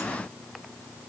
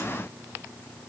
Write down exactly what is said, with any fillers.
(no speech)